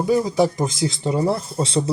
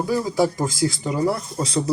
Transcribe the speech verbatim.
Робили так по всіх сторонах, особливо